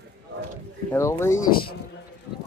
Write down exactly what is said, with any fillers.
Hello, Luís.